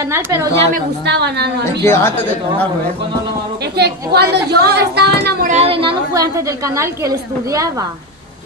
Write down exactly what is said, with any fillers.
Pero ya me gustaba Nano a mí. Es que antes del canal, ¿no? Es que cuando yo estaba enamorada de Nano fue antes del canal que él estudiaba.